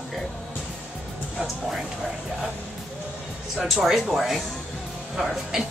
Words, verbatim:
Okay. That's boring, Tori. Yeah. So Tori's boring. Or, and